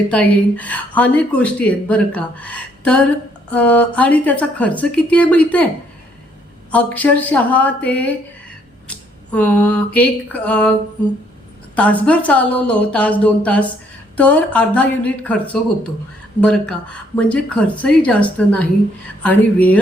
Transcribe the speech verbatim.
देता येईल, अनेक गोष्टी आहेत बरं का. तर आणि त्याचा खर्च किती आहे माहिती आहे? अक्षरशः ते एक तासभर चालवलं, तास दोन तास, तर अर्धा युनिट खर्च होतो बरं का. म्हणजे खर्चही जास्त नाही आणि वेळ